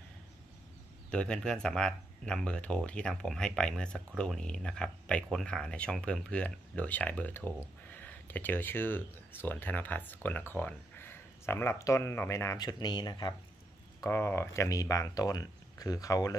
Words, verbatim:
โดยเพื่อนๆสามารถนำเบอร์โทรที่ทางผมให้ไปเมื่อสักครู่นี้นะครับไปค้นหาในช่องเพิ่มเพื่อนโดยใช้เบอร์โทรจะเจอชื่อสวนธนพัฒน์สกลนครสำหรับต้นหน่อไม้น้ำชุดนี้นะครับก็จะมีบางต้นคือเขา